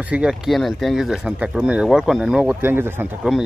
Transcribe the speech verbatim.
Sigue aquí en el Tianguis de Santa Cruz, igual con el nuevo Tianguis de Santa Cruz.